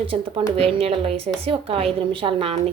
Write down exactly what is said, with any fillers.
చింతపండు వేడి నీళ్ళలో వేసేసి ఒక ఐదు నిమిషాలు నానని